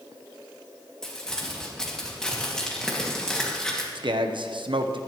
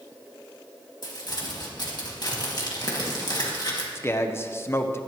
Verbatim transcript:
Skaggs smoked